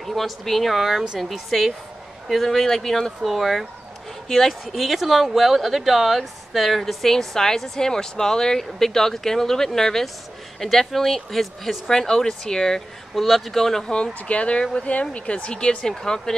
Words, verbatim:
He wants to be in your arms and be safe. He doesn't really like being on the floor. He likes. He gets along well with other dogs that are the same size as him or smaller. Big dogs get him a little bit nervous. And definitely his, his friend Otis here would love to go in a home together with him because he gives him confidence.